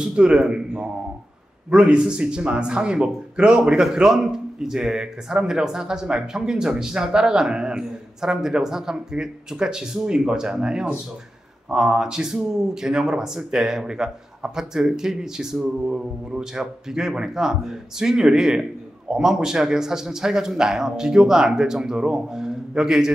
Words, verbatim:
수들은 뭐 물론 있을 수 있지만 상위 뭐 그런 우리가 그런 이제 그 사람들이라고 생각하지 말고 평균적인 시장을 따라가는 네. 사람들이라고 생각하면 그게 주가 지수인 거잖아요. 그렇죠. 어, 지수 개념으로 봤을 때 우리가 아파트 케이비 지수로 제가 비교해 보니까 네. 수익률이 네. 어마무시하게 사실은 차이가 좀 나요. 오. 비교가 안 될 정도로 오. 여기 이제